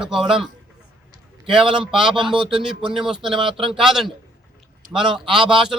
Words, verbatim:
అనుకోవడం కేవలం పాపం పోతుంది, పుణ్యం వస్తుంది మాత్రం కాదండి. మనం ఆ భాషలో